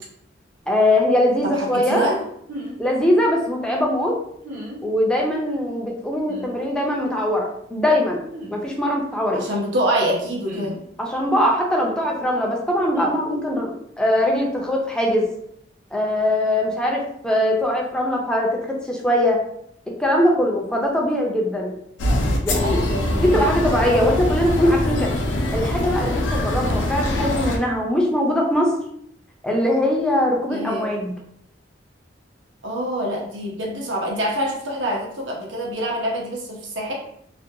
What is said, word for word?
آه هي لذيذه شويه، لذيذه بس متعبه موت، ودايما بتقومي من التمرين دايما متعوره، دايما مفيش مره ما بتتعوري عشان بتقعي اكيد وكده. عشان بقع حتى لو بتقعي في رمله، بس طبعا بقى ممكن آه رجلي بتتخبط في حاجز، آه مش عارف آه تقعي في رمله فتتخدش شويه، الكلام ده كله، فده طبيعي جدا يعني، دي بتبقى حاجه طبيعيه واحنا كلنا بنكون عارفين كده. الحاجه بقى اللي نفسي اجربها وفعلا حاجه منها ومش موجوده في مصر، اللي هي ركوب الامواج. اه لا دي بجد صعبه. انت عارفه انا شفت واحده على تيك توك قبل كده بيلعب اللعبه دي بس في الساحل،